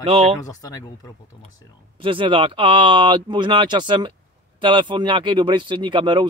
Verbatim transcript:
No. Všechno zastane GoPro potom asi, no. Přesně tak. A možná časem telefon nějaký dobrý s přední kamerou